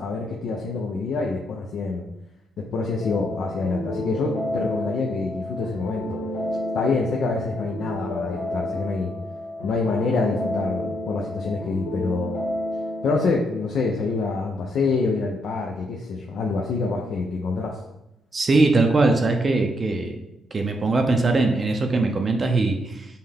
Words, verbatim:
saber qué estoy haciendo con mi vida y después recién, después recién sigo hacia adelante. Así que yo te recomendaría que disfrutes ese momento. Está bien, sé que a veces no hay nada para disfrutar, sé que no hay, no hay manera de disfrutar por las situaciones que vi, pero, pero no sé, no sé, salir a un paseo, ir al parque, qué sé yo, algo así capaz que, que encontrás. Sí, tal cual, sabes que, que, que me pongo a pensar en, en eso que me comentas y,